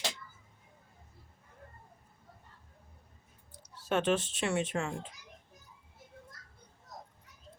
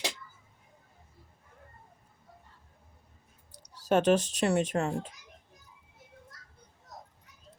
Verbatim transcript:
So I just trim it round.